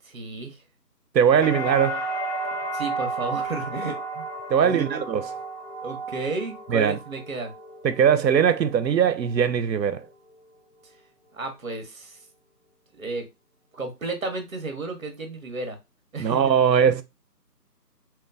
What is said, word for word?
Sí. Te voy a eliminar. Sí, por favor. Te voy a eliminar dos. Ok. ¿Cuáles me quedan? Te queda Selena Quintanilla y Jenny Rivera. Ah, pues... Eh, completamente seguro que es Jenny Rivera. No, es...